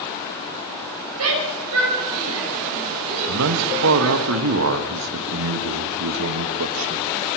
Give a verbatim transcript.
A nice far after you are, he said to me, as if he was only questioning.